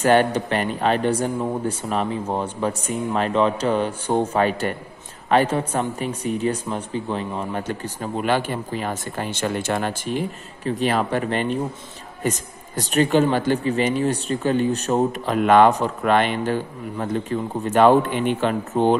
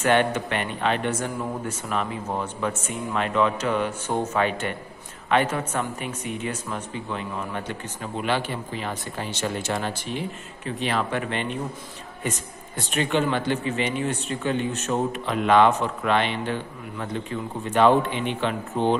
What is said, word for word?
Said the penny, I doesn't know the tsunami was, but seen my daughter so frightened. I thought something serious must be going on. मतलब कि उसने बोला कि हमको यहाँ से कहीं चले जाना चाहिए, क्योंकि यहाँ पर when you hysterical मतलब कि when you hysterical you shout a laugh or cry in the मतलब कि उनको without any control